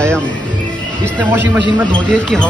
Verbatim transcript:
हम इसने washing machine में धो दिया कि